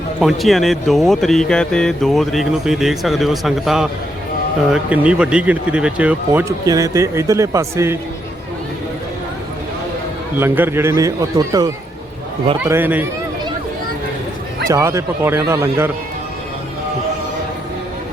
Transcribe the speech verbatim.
ਪਹੁੰਚੀਆਂ ਨੇ। ਦੋ ਤਰੀਕ ਹੈ ਅਤੇ ਦੋ ਤਰੀਕ ਨੂੰ ਤੁਸੀਂ ਦੇਖ ਸਕਦੇ ਹੋ ਸੰਗਤਾਂ ਕਿੰਨੀ ਵੱਡੀ ਗਿਣਤੀ ਦੇ ਵਿੱਚ ਪਹੁੰਚ ਚੁੱਕੀਆਂ ਨੇ। ਅਤੇ ਇੱਧਰਲੇ ਪਾਸੇ ਲੰਗਰ ਜਿਹੜੇ ਨੇ ਉਹ ਟੁੱਟ ਵਰਤ ਰਹੇ ਨੇ। ਚਾਹ ਅਤੇ ਪਕੌੜਿਆਂ ਦਾ ਲੰਗਰ